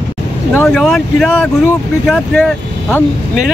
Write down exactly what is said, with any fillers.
नौजवान किला ग्रुप की तरफ से हम मेहनत